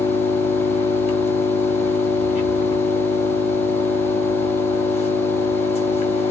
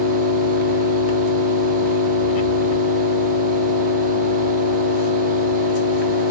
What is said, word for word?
(no speech)